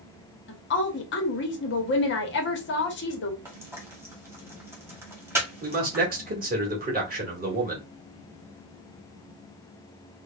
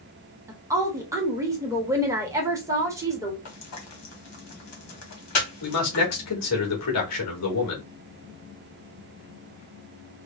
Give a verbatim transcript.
Of all the unreasonable women I ever saw, she's the... We must next consider the production of the woman.